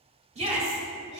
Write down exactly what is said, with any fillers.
Yes!